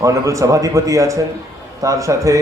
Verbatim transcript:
honourable সভাধিপতি আছেন, তার সাথে